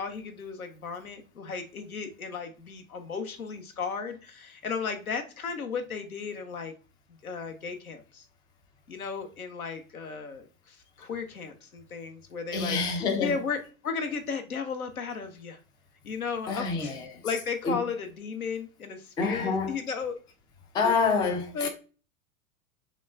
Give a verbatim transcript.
all he could do is like vomit, like and get and like be emotionally scarred. And I'm like, that's kind of what they did in like uh, gay camps, you know, in like uh, queer camps and things where they like, yeah, we're we're gonna get that devil up out of you, you know, Oh, um, like yes. they call it a demon and a spirit, Uh-huh. you know. Uh,